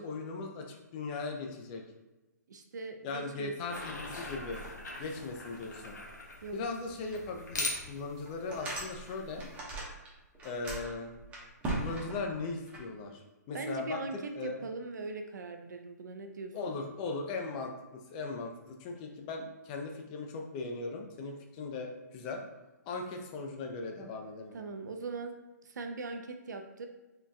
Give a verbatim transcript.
oyunumuz açık dünyaya geçecek. İşte yani G T A serisi gibi geçmesin diyorsun. Yok. Biraz da şey yapabiliriz. Kullanıcıları aslında şöyle e, kullanıcılar ne istiyorlar? Mesela bence bir baktık, anket e, yapalım ve öyle karar verelim. Buna ne diyorsun? Olur, olur. En mantıklısı, en mantıklısı. Çünkü ben kendi fikrimi çok beğeniyorum. Senin fikrin de güzel. Anket sonucuna göre devam edelim. Tamam, o zaman sen bir anket yaptın.